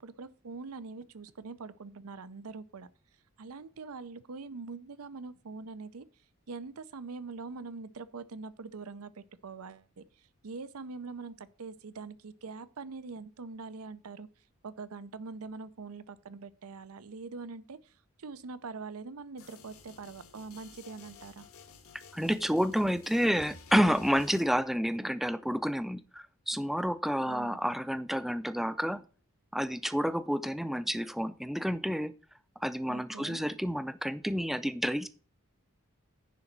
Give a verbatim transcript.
ఇప్పుడు కూడా ఫోన్‌లనేవి చూసుకునే పడుకుంటున్నారు అందరూ కూడా. అలాంటి వాళ్ళకి ముందుగా మనం ఫోన్ అనేది ఎంత సమయంలో మనం నిద్రపోతున్నప్పుడు దూరంగా పెట్టుకోవాలి? ఏ సమయంలో మనం కట్టేసి దానికి గ్యాప్ అనేది ఎంత ఉండాలి అంటారు? ఒక గంట ముందే మనం ఫోన్‌లు పక్కన పెట్టేయాలా? లేదు అనంటే చూసినా పర్వాలేదు మనం నిద్రపోతే పర్వా ఆహ్, మంచిది అనంటారా? అంటే చూడటం అయితే మంచిది గాదండి. ఎందుకంటే అలా పడుకునే ముందు. సుమారు ఒక హ్మ్. అరగంట, గంట దాకా అది చూడకపోతేనే మంచిది ఫోను. ఎందుకంటే అది మనం ఓకే. చూసేసరికి మన కంటిని అది డ్రై